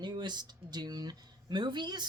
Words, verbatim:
newest Dune movies.